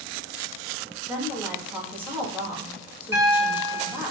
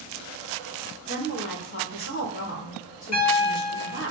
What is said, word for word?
Then the line clock is all wrong. So we change things up.